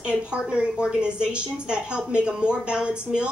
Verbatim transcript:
and partnering organizations that help make a more balanced meal